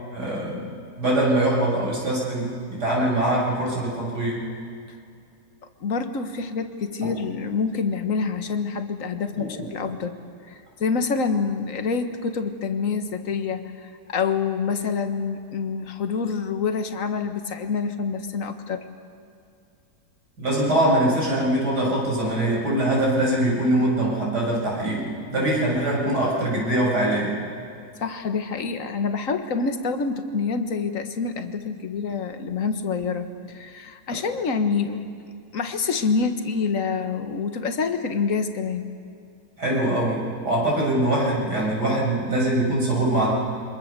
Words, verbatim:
بدل ما يحبط او يستسلم يتعامل معاها كفرصه للتطوير. برضو في حاجات كتير ممكن نعملها عشان نحدد أهدافنا بشكل أفضل، زي مثلا قراية كتب التنمية الذاتية، أو مثلا حضور ورش عمل بتساعدنا نفهم نفسنا أكتر. لازم طبعا ما ننساش اهميه وضع خطه زمنيه، كل هدف لازم يكون له مده محدده لتحقيقه، ده بيخلينا نكون اكتر جديه وفعاليه. صح، دي حقيقة. أنا بحاول كمان أستخدم تقنيات زي تقسيم الأهداف الكبيرة لمهام صغيرة، عشان يعني ما أحسش إن هي تقيلة وتبقى سهلة الإنجاز كمان. حلو قوي، واعتقد ان واحد يعني الواحد لازم يكون صبور مع